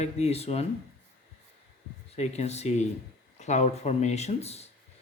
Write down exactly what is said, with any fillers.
like this one. So you can see cloud formations.